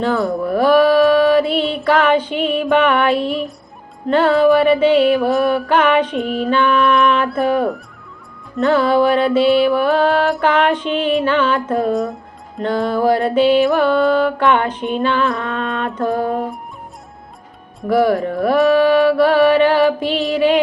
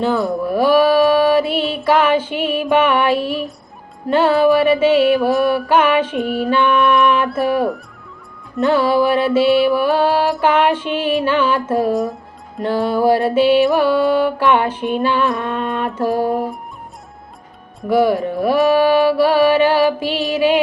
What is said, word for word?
नवरी काशीबाई नवरदेव काशीनाथ, नवरदेव काशीनाथ, नवरदेव काशीनाथ। घर घर फिरे